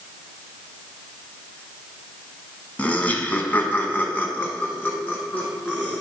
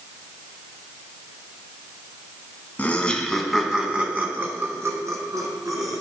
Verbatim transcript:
(no speech)